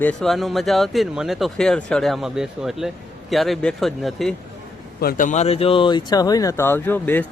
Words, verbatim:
બેસવાનું મજા આવતી ને મને તો ફેર ચડે આમાં બેસવું, એટલે ક્યારેય બેઠો જ નથી. પણ તમારે જો ઈચ્છા હોય ને તો આવજો. બેસ